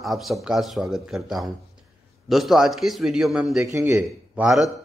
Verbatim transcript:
आप सबका स्वागत करता हूं। दोस्तों आज की इस वीडियो में हम देखेंगे भारत